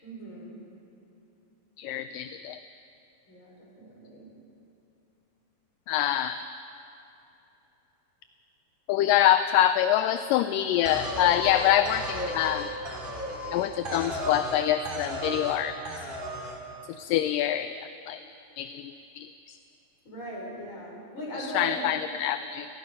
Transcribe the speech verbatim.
Mhm. Irritated it. Yeah, definitely. Um, but we got off topic. Oh, it's still media. Uh, yeah, but I work in, um, I went to film school, so I guess the video art subsidiary of like making movies. Right, yeah. Like, Just trying to find different avenues.